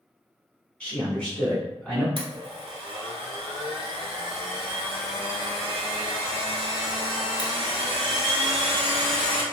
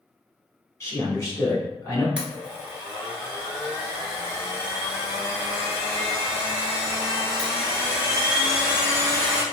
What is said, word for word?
She understood. I know.